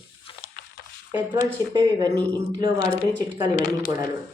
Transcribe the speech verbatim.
పెద్దవాళ్ళు చెప్పేవి ఇవన్నీ, ఇంట్లో వాడుకునే చిట్కాలు ఇవన్నీ కూడాను.